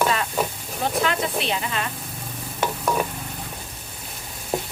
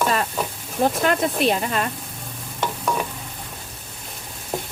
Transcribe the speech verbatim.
จะรสชาติจะเสียนะคะ